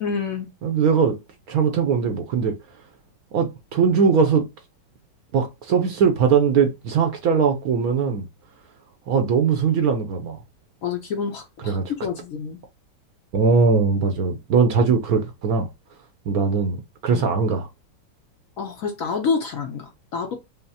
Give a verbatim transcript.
음, 내가 잘못한 건데 뭐 근데 아, 돈 주고 가서 막 서비스를 받았는데 이상하게 잘라갖고 오면은 아 너무 성질 나는 거야 막. 맞아. 기분 확, 확 그래가지고 그- 좋아지지. 어 맞아. 넌 자주 그러겠구나. 나는 그래서 안 가. 아, 그래서 나도 잘 안 가. 나도